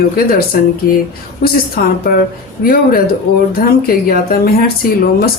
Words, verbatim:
के दर्शन किए। उस स्थान पर वयोवृद्ध और धर्म के ज्ञाता महर्षि लोमस